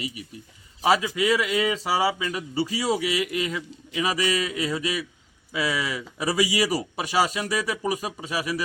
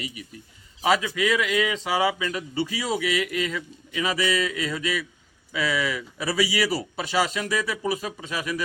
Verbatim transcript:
ਨਹੀਂ ਕੀਤੀ। ਅੱਜ ਫਿਰ ਇਹ ਸਾਰਾ ਪਿੰਡ ਦੁਖੀ ਹੋ ਗਏ ਇਹ ਇਹਨਾਂ ਦੇ ਇਹੋ ਜਿਹੇ ਰਵੱਈਏ ਤੋਂ, ਪ੍ਰਸ਼ਾਸਨ ਦੇ ਤੇ ਪੁਲਿਸ ਪ੍ਰਸ਼ਾਸਨ ਦੇ